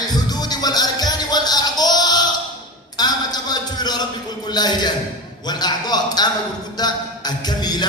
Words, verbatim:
الحدود والأركان والأعضاء قامت أبا جوير ربي كل كل الله جان والأعضاء قامت بالقدة الكميلة